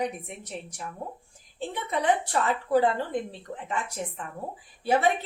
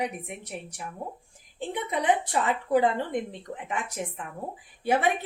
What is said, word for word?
Design చేయించాము. ఇంకా colour chart కూడాను నేను మీకు అటాచ్ చేస్తాను. ఎవరికి